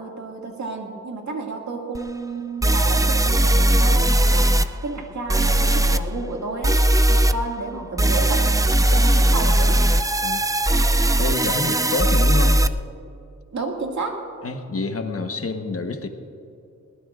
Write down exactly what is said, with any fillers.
tôi tôi tôi xem, nhưng mà chắc là do tôi không cái mặt trai cái gu của tôi ấy, con để một cái tôi đúng chính xác. Ê, vậy hôm nào xem The Ristic